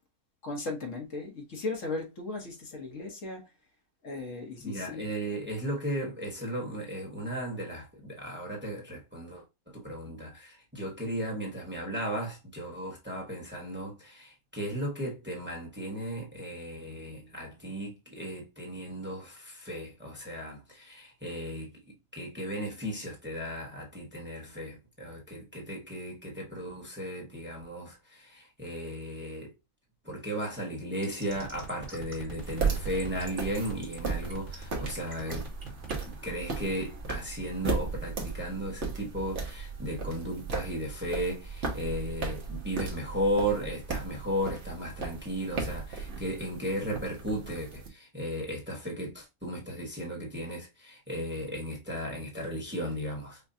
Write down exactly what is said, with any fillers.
constantemente. Y quisiera saber, ¿tú asistes a la iglesia? Eh, y si, Mira, sí. eh, es lo que, eso es lo, eh, una de las, ahora te respondo a tu pregunta. Yo quería, mientras me hablabas, yo estaba pensando, ¿qué es lo que te mantiene eh, a ti eh, teniendo fe? O sea, eh, ¿qué, qué beneficios te da a ti tener fe? Eh, ¿Qué, qué te, qué- qué te produce, digamos, eh, por qué vas a la iglesia aparte de, de tener fe en alguien y en algo? O sea, ¿crees que haciendo o practicando ese tipo de conductas y de fe eh, vives mejor, estás mejor, estás más tranquilo? O sea, ¿qué- ¿en qué repercute eh, esta fe que tú me estás diciendo que tienes eh, en esta, en esta religión, digamos?